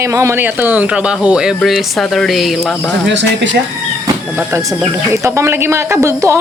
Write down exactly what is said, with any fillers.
Mao man atong trabaho every Saturday laba. Sa siya? Labatag sa balo. Ito pa man lagi mga kabug to.